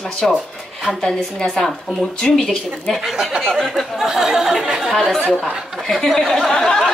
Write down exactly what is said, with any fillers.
ましょう。簡単です。皆さんもう準備できてるね。ただしようか。